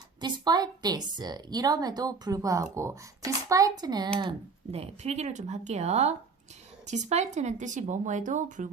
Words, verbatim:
despite this 이럼에도 불구하고 despite는 네 필기를 좀 할게요. despite는 뜻이 뭐뭐에도 불구하고